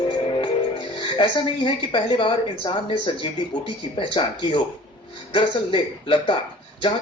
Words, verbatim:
ऐसा नहीं है कि पहली बार इंसान ने संजीवनी बूटी की पहचान की हो। दरअसल लेह लद्दाख, जहां